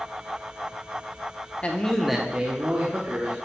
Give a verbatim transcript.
At noon that day Roy Hooker